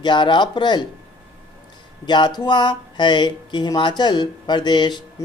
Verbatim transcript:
ग्यारह अप्रैल। ज्ञात हुआ है कि हिमाचल प्रदेश